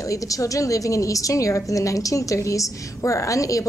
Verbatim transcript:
The children living in Eastern Europe in the nineteen thirties were unable